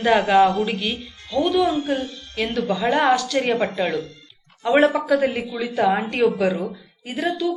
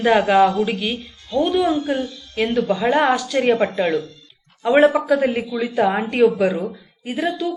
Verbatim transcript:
ಅಂದಾಗ ಹುಡುಗಿ ಹೌದು ಅಂಕಲ್ ಎಂದು ಬಹಳ ಆಶ್ಚರ್ಯಪಟ್ಟಳು. ಅವಳ ಪಕ್ಕದಲ್ಲಿ ಕುಳಿತ ಆಂಟಿಯೊಬ್ಬರು ಇದರ ತೂಕ